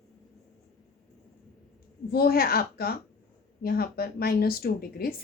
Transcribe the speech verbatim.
वो है आपका यहाँ पर माइनस टू डिग्री